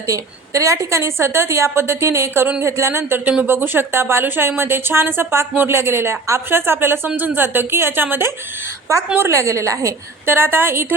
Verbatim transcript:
तर या ठिकाणी सतत या पद्धतीने करून घेतल्यानंतर तुम्ही बघू शकता बालुशाहीमध्ये छान असा पाक मुरल्या गेलेला आहे. आपशाच आपल्याला समजून जातं की याच्यामध्ये पाक मुरल्या गेलेला आहे. तर आता इथे